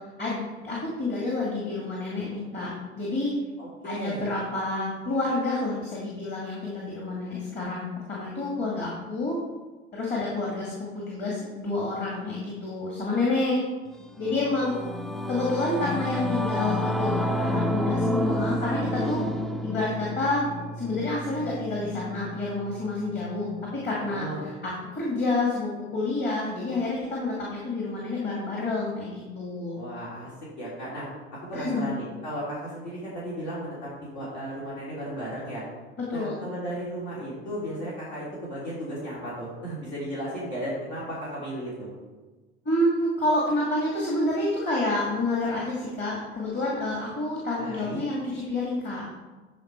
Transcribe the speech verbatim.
Ad aku tinggalnya lagi di rumah nenek nih, Kak. Jadi, ada Oke. berapa keluargalah bisa dibilang yang tinggal di rumah nenek sekarang. Pertama itu keluarga aku, terus ada keluarga sepupu juga s dua orang kayak gitu, sama nenek. Jadi emang kebetulan karena yang tinggal itu anak muda semua, karena kita tuh ibarat kata sebenarnya asalnya nggak tinggal di sana, ya masing-masing jauh. Tapi karena Oh. aku kerja, sepupu kuliah, jadi akhirnya kita menetapnya itu di rumah nenek bareng-bareng kayak gitu. Wah, asik ya, Kak. Nah, aku penasaran nih, kalau Kakak sendiri kan tadi bilang menetap di kua eee, rumah nenek bareng-bareng ya. Nah, Betul. kalau dari rumah itu biasanya Kakak itu kebagian tugasnya apa tuh? Bisa dijelasin nggak dan kenapa Kakak milih itu? Mmm, kalau kenapanya tuh sebenarnya itu kayak mengalir aja sih, Kak. Kebetulan, eee, aku tanggung jawabnya Baik. yang cuci piring, Kak.